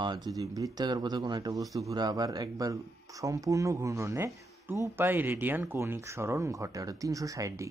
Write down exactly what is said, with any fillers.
আর যদি বৃত্তাকার পথে কোনো একটা বস্তু ঘুরে আবার একবার সম্পূর্ণ ঘূর্ণনে টু পাই রেডিয়ান কৌণিক সরণ ঘটে, অর্থাৎ তিনশো ষাট ডিগ্রি।